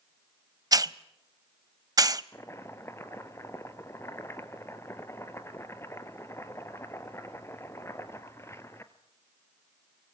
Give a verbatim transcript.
(no speech)